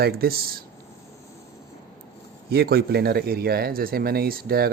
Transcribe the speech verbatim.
Like this. ये कोई planar area है। जैसे मैंने इस डायग्राम